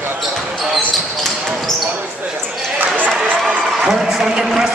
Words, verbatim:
Hurts under pressure.